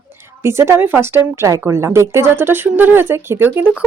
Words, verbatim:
পিৎজাটা আমি first time try করলাম, দেখতে যতটা সুন্দর হয়েছে খেতেও কিন্তু